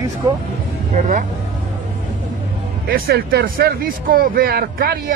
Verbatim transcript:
disco, ¿verdad? Es el tercer disco de Arcaria.